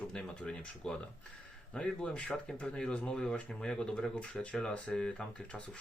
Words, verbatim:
próbnej matury nie przykłada. No i byłem świadkiem pewnej rozmowy właśnie mojego dobrego przyjaciela z tamtych czasów